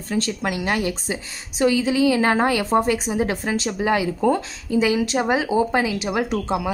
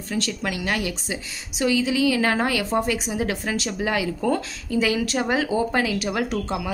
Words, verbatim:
Differentiate பண்ணிங்கன்னா X. So இதுலேயும் என்னன்னா எஃப் ஆஃப் எக்ஸ் வந்து டிஃபரன்ஷியபிளாக இருக்கும். இந்த interval open interval two gamma